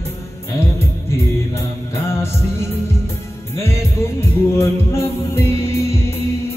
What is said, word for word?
Em thì làm ca sĩ nghe cũng buồn lắm đi.